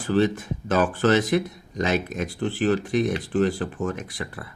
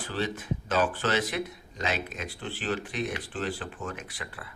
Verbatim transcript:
with the oxo acid like H two C O three, H two S O four, et cetera.